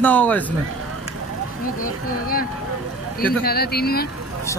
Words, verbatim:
कितना होगा इसमें? होगा तीन साढ़े तीन में।